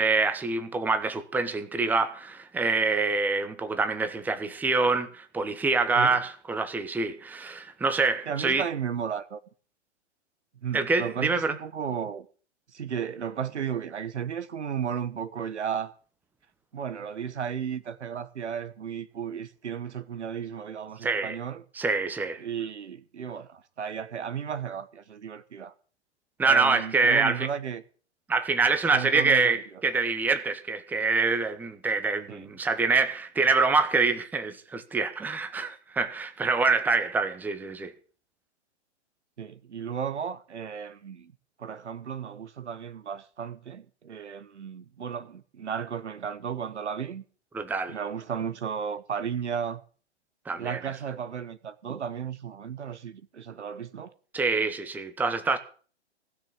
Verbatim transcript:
eh, así un poco más de suspense, intriga, eh, un poco también de ciencia ficción, policíacas, sí. cosas así, sí. No sé. A mí soy... también me mola, ¿no? ¿El qué? Dime, pero... Un poco... Sí que, lo que pasa es que digo que la Inquisición es como un humor un poco ya... Bueno, lo dices ahí, te hace gracia, es muy... Es, tiene mucho cuñadismo, digamos, sí, en español. Sí, sí. Y, y bueno, está ahí, hace, a mí me hace gracia, eso es divertida. No, no, es que al, fin, que al final es una serie que, que te diviertes, que es que te, te, sí. o sea, tiene, tiene bromas que dices, hostia. Pero bueno, está bien, está bien, sí, sí, sí. Sí, y luego... Eh, por ejemplo, me gusta también bastante. Eh, bueno, Narcos me encantó cuando la vi. Brutal. Me gusta mucho Fariña. También. La Casa de Papel me encantó también en su momento. No sé si esa te la has visto. Sí, sí, sí. Todas estas